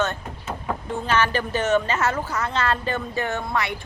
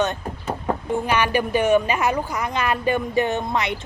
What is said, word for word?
ดูงานเดิมๆนะคะลูกค้างานเดิมๆใหม่